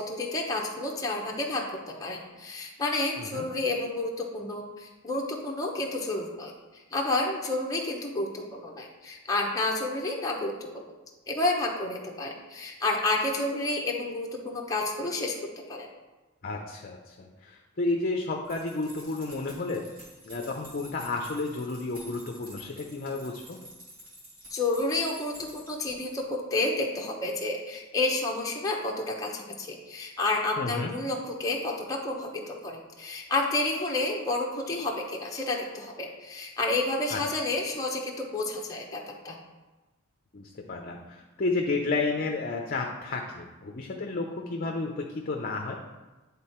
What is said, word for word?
পদ্ধতিতে কাজগুলো চার ভাগে ভাগ করতে পারেন। মানে হুম, হুম। জরুরি এবং গুরুত্বপূর্ণ, গুরুত্বপূর্ণ কিন্তু জরুরি নয়। আবার জরুরি কিন্তু গুরুত্বপূর্ণ নয়। আর না জরুরি না গুরুত্বপূর্ণ। এভাবে ভাগ করে নিতে পারেন। আর আগে জরুরি এবং গুরুত্বপূর্ণ কাজগুলো শেষ করতে পারেন। আচ্ছা, আচ্ছা। তো এই যে সব কাজই গুরুত্বপূর্ণ মনে হলে আ তখন কোনটা আসলে জরুরি ও গুরুত্বপূর্ণ সেটা কিভাবে বুঝবো? জরুরি ও গুরুত্বপূর্ণ চিহ্নিত করতে দেখতে হবে যে এর সময়সীমা কতটা কাছাকাছি আর হুম, আপনার হুম। মূল লক্ষ্যকে কতটা প্রভাবিত করে। আর দেরি হলে বড় ক্ষতি হবে কিনা সেটা দেখতে হবে। আর এইভাবে আচ্ছা, সাজালে সহজে কিন্তু বোঝা যায় ব্যাপারটা। বুঝতে পারলাম। তো এই যে ডেডলাইনের অ্যা চাপ থাকলে ভবিষ্যতের লক্ষ্য কিভাবে উপেক্ষিত না হয়?